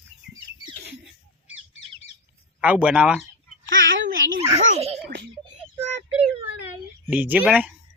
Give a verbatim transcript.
આવું બનાવા ડીજે બને